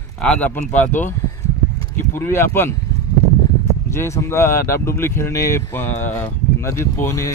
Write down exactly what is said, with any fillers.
आज आपण पाहतो की पूर्वी आपण जे समजा डाबडुबली खेळणे, नदीत पोहणे